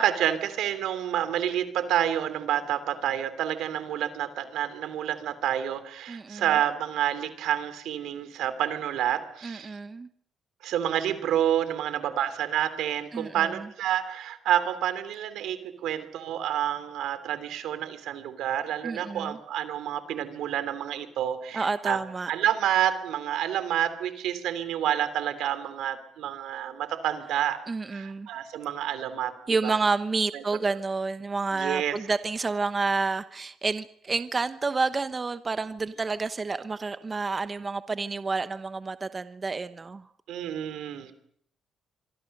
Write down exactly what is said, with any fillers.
Ka diyan kasi nung ma maliliit pa tayo, nung bata pa tayo talagang namulat na ta na namulat na tayo Mm. sa mga likhang sining sa panunulat. Mm. Sa mga libro ng mga nababasa natin kung paano Mm. nila, ah, kung paano nila naikukuwento ang, ah, tradisyon ng isang lugar lalo na kung ang Mm. ano ang mga pinagmulan ng mga ito, Oo, ah, tama. alamat, mga alamat which is naniniwala talaga ang mga mga matatanda, Mm. ah, sa mga alamat, 'di Yung ba? mga mito Kwento ng gano'n, yung mga yes. pagdating sa mga en engkanto ba gano'n, parang dun talaga sila maka maaano yung mga paniniwala ng mga matatanda, eh, 'no? Mm.